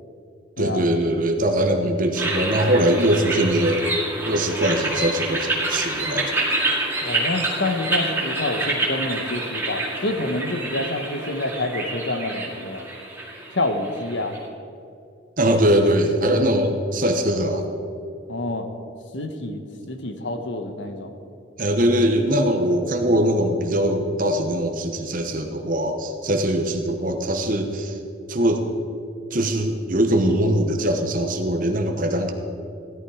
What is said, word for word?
对对对对，大概那边变七块，那后来又出现了二十块钱、三十块钱的吃的那种。哦，那像这样的股票我是比较没有接触到，所以可能就比较像是现在台北车站那种跳舞机啊。啊，对对对，那种赛车啊。哦，实体实体操作的那一种。哎，对对，那种我看过那种比较大型的那种实体赛车的话，赛车游戏的话，它是除了就是有一个模拟的驾驶舱之外，连那个排档